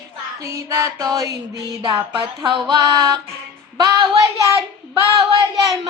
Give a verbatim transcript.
Kita to hindi dapat hawak. Bawal yan! Bawal yan!